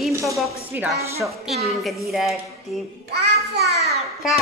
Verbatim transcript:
Info box vi lascio i link diretti.